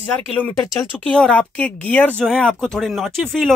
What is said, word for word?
हजार किलोमीटर चल चुकी है और आपके गियर जो हैं आपको थोड़े नॉची फील